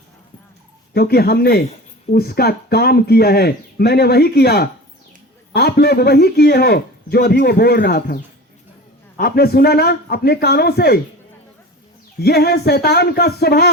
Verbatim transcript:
क्योंकि हमने उसका काम किया है। मैंने वही किया, आप लोग वही किए हो जो अभी वो बोल रहा था। आपने सुना ना अपने कानों से, यह है शैतान का स्वभाव।